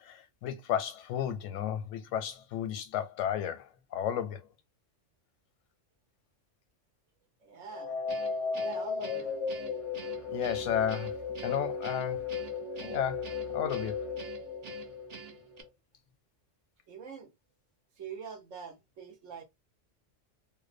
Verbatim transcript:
Breakfast food, you know, breakfast food is top tier. All of it. Yes, uh, you know, uh, yeah, all of it. Even cereal that tastes like